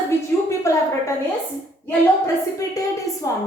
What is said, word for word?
which you people have written is yellow precipitate is formed.